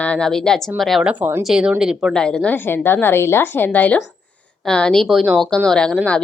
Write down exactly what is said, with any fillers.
നവീൻ്റെ അച്ഛൻ പറയാം അവിടെ ഫോൺ ചെയ്തുകൊണ്ടിരിപ്പുണ്ടായിരുന്നു, എന്താണെന്നറിയില്ല, എന്തായാലും നീ പോയി നോക്കെന്ന് പറയാം. അങ്ങനെ നവീൻ